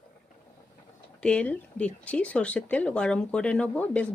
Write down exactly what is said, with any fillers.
তেল দিচ্ছি, সর্ষের তেল গরম করে নেব। বেশ